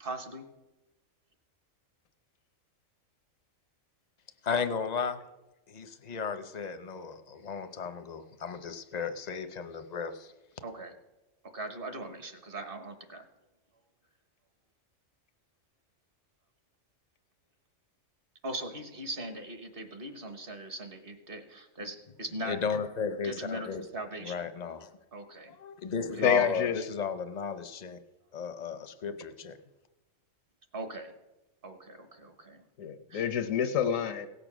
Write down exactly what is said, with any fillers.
Possibly. I ain't gonna lie. He's he already said no a, a long time ago. I'm gonna just spare, save him the breath. Okay. Okay. I do. I do want to make sure because I, I don't think I. Oh, so he's he's saying that if they believe it's on the Saturday or Sunday, it that that's it's not. It don't affect their salvation. salvation. Right? No. Okay. This is they all. Just, this is all a knowledge check, uh, uh, a scripture check. Okay. Okay. Okay. Okay. Yeah, they're just misaligned